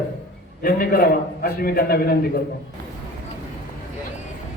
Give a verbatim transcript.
यांनी करावा अशी मी त्यांना विनंती करतो.